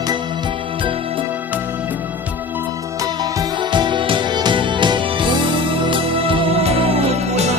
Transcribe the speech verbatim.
(no speech)